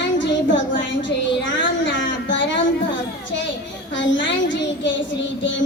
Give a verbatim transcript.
હનુમાનજી ભગવાન શ્રી રામના પરમ ભક્ત છે. હનુમાનજી કેસરી